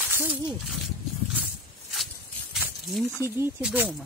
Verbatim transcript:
Что есть? Не сидите дома.